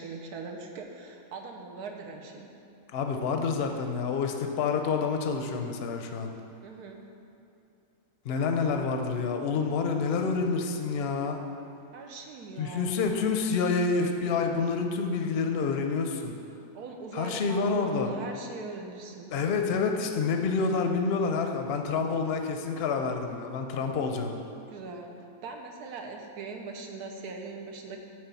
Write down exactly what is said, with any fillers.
içeriden çünkü adam vardır her şey. Abi vardır zaten ya. O istihbarat o adama çalışıyor mesela şu an. Hı hı. Neler neler vardır ya. Oğlum var ya neler öğrenirsin ya. Her şey ya. Düşünsene tüm C I A, F B I bunların tüm bilgilerini öğreniyorsun. Oğlum, her şey var orada. Her şeyi öğrenirsin. Evet evet işte ne biliyorlar bilmiyorlar. Her... Ben Trump olmaya kesin karar verdim. Ben Trump olacağım. Güzel. Ben mesela F B I'nin başında, C I A'nin başında